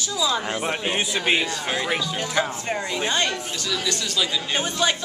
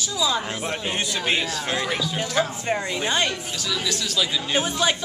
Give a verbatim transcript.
On this but it used to be yeah. very it looks very nice. This is this is like the new. It was like